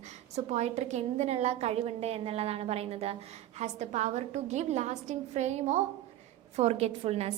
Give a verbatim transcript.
So പോയട്രിക്ക് എന്തിനുള്ള കഴിവുണ്ട് എന്നുള്ളതാണ് പറയുന്നത്. Has the power to give lasting frame of ഫോർഗെറ്റ്ഫുൾനെസ്.